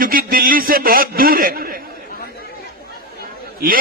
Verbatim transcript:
क्योंकि दिल्ली से बहुत दूर है।